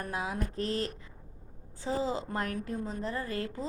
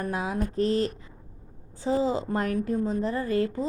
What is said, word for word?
నాన్నకి. సో మా ఇంటి ముందర రేపు